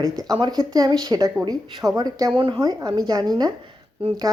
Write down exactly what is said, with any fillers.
বাড়িতে। আমার ক্ষেত্রে আমি সেটা করি, সবার কেমন হয় আমি জানি না।